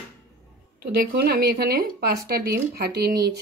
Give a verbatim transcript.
তো দেখুন আমি এখানে পাঁচটা ডিম ফাটিয়ে নিয়েছি।